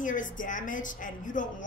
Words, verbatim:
ear is damaged and you don't want